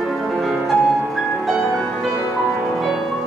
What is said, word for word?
(no speech)